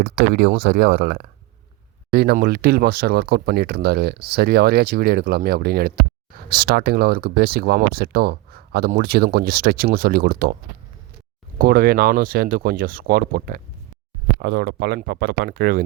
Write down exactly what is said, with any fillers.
எடுத்த வீடியோவும் சரியாக வரலை. சரி, நம்ம லிட்டில் மாஸ்டர் ஒர்க் அவுட் பண்ணிகிட்டு இருந்தார். சரி, அவரையாச்சும் வீடியோ எடுக்கலாமே அப்படின்னு எடுத்தோம். ஸ்டார்டிங்கில் அவருக்கு பேசிக் வார்ம் அப் செட்டும் அதை முடிச்சதும் கொஞ்சம் ஸ்ட்ரெச்சிங்கும் சொல்லி கொடுத்தோம். கூடவே நானும் சேர்ந்து கொஞ்சம் ஸ்குவாட் போட்டேன். அதோட பலன் பப்பரப்பான்னு கீழே